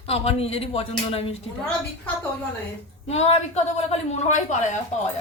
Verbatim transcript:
আমার নিজেরই পছন্দ নয় মিষ্টিটা। মনোহরা বিখ্যাত জানে, মনোহরা বিখ্যাত বলে খালি মনোহরাই পাওয়া যায়।